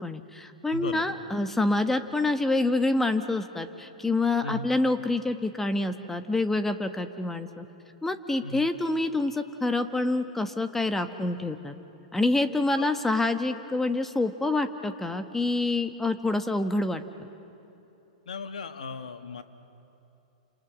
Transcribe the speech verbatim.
पणे. पण ना बरोबर. अ, समाजात पण अशी वेगवेगळी माणसं असतात किंवा हं, हं. आपल्या नोकरीच्या ठिकाणी असतात वेगवेगळ्या प्रकारची माणसं. मग हं. तिथे तुम्ही तुमचं खरंपण कसं काय राखून ठेवतात? आणि हे तुम्हाला साहजिक म्हणजे सोपं वाटतं का, की अ, थोडंसं अवघड वाटतं? नाही बघा अ, मा